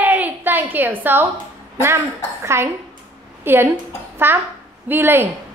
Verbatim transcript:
Hey, thank you. So, Nam Khánh, Yến, Pháp, Vi Linh.